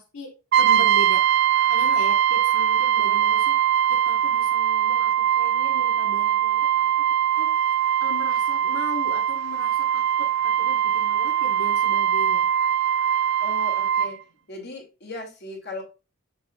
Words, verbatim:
pasti akan berbeda. Ada nggak ya tips mungkin bagaimana sih kita tuh bisa ngomong atau pengen minta bantuan tuh tanpa kita tuh uh, merasa malu atau merasa takut, takutnya bikin khawatir dan sebagainya. Oh, oke. Jadi iya sih kalau